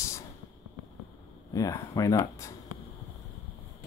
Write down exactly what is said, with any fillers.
Yeah, why not?